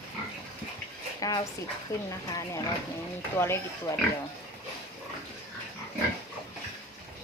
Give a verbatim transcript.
เก้าสิบขึ้นนะคะเนี่ยรอบนี้มีตัวเลขอีกตัวเดียว